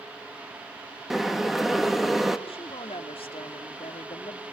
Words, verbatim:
don't understand any better than the